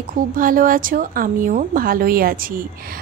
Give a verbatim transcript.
খুব ভালো আছো, আমিও ভালোই আছি।